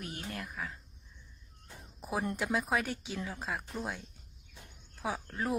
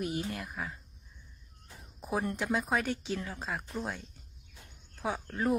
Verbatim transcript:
หวีเนี่ยค่ะคนจะไม่ค่อยได้กินหรอกค่ะกล้วยเพราะลูก